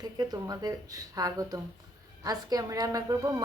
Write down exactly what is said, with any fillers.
থেকে তোমাদের স্বাগতম। আজকে আমি রান্না করব